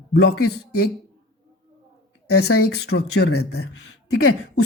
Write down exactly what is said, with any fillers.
Blockage एक ऐसा एक स्ट्रक्चर रहता है, ठीक है। उस